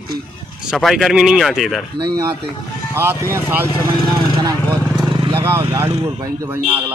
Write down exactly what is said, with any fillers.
सफाई कर्मी नहीं आते इधर? नहीं आते, आते हैं साल छह महीना में, इतना बहुत लगा झाड़ू और भाई तो भाई आग